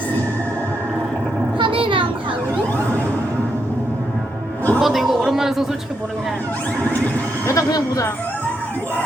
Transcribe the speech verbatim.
하늘랑 가을이? 오빠도 이거 오랜만에 해서 솔직히 모르겠네. 일단 그냥 보자.